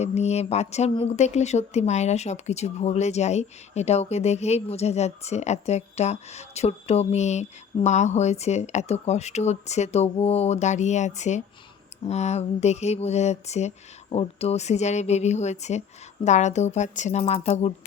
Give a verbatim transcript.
নিয়ে বাচ্চার মুখ দেখলে সত্যি মায়েরা সব কিছু ভুলে যায়, এটা ওকে দেখেই বোঝা যাচ্ছে। এত একটা ছোট্ট মেয়ে মা হয়েছে, এত কষ্ট হচ্ছে তবুও ও দাঁড়িয়ে আছে, দেখেই বোঝা যাচ্ছে। ওর তো সিজারে বেবি হয়েছে, দাঁড়াতেও পারছে না, মাথা ঘুরছে।